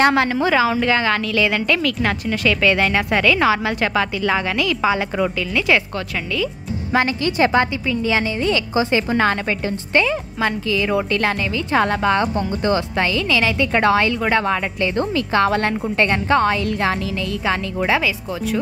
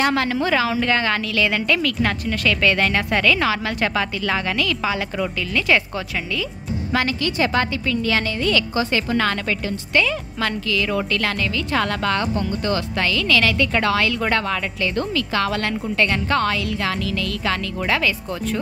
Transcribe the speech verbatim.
మనము రౌండ్గా కానీ లేదంటే మీకు నచ్చిన షేప్ ఏదైనా సరే నార్మల్ చపాతీ లాగానే ఈ పాలక్ రోటీల్ని చేసుకోవచ్చండి. మనకి చపాతీ పిండి అనేది ఎక్కువసేపు నానబెట్టి ఉంచితే మనకి రోటీలు అనేవి చాలా బాగా పొంగుతూ వస్తాయి. నేనైతే ఇక్కడ ఆయిల్ కూడా వాడట్లేదు. మీకు కావాలనుకుంటే కనుక ఆయిల్ కానీ నెయ్యి కానీ కూడా వేసుకోవచ్చు.